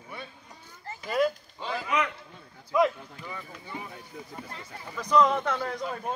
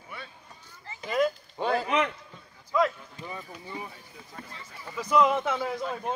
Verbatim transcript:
Ouais. Prêt? Ouais. Ouais. Ouais. On fait ça à ta maison, les boys.